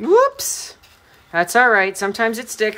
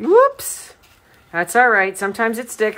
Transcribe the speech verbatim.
Whoops. That's all right. Sometimes it sticks.